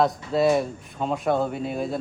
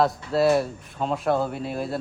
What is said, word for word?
সমস্যা হবে না।